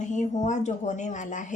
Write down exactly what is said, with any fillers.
नहीं हुआ जो होने वाला है।